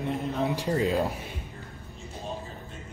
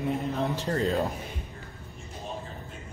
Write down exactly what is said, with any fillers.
in Ontario.